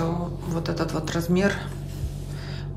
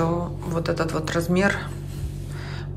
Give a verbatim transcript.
Вот этот вот размер